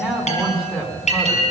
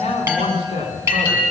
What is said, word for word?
Have one step.